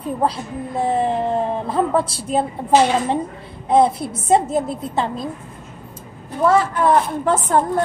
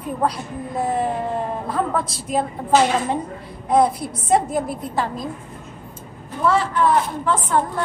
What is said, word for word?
في واحد الهامباتش ديال الفيتامين، فيه بزاف ديال لي فيتامين. والبصل